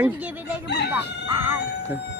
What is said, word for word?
Give it like a